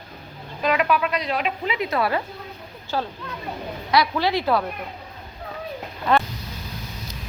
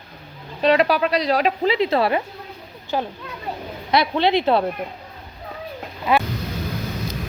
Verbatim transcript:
চলো ওটা পাপার কাছে যাও, ওটা খুলে দিতে হবে। চলো হ্যাঁ খুলে দিতে হবে তো।